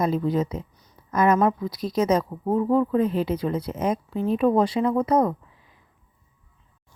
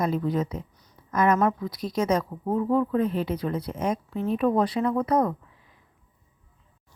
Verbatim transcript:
কালী পুজোতে। আর আমার পুচকিকে দেখো গুড় গুড় করে হেঁটে চলেছে, এক মিনিটও বসে না কোথাও।